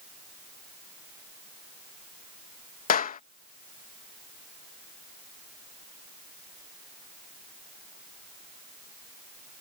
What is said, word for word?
(no speech)